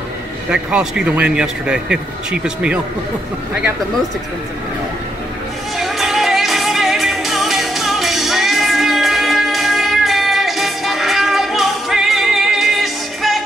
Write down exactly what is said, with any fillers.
That cost you the win yesterday. Cheapest meal. I got the most expensive meal.